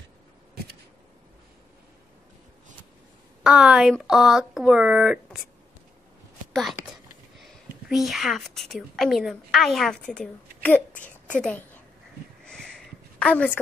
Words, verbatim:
I'm awkward, but we have to do, I mean, I have to do good today. I must go.